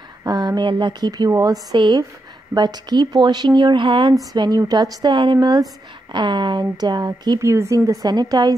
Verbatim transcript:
Uh, may Allah keep you all safe. But keep washing your hands when you touch the animals, and uh, keep using the sanitizer.